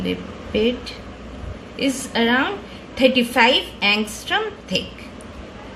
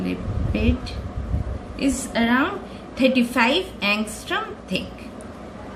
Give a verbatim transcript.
lipid is around thirty-five angstrom thick.